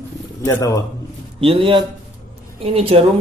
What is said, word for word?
Lihat apa? Ya lihat ini jarum.